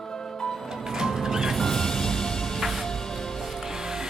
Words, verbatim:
(no speech)